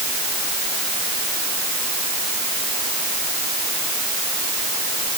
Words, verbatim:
(no speech)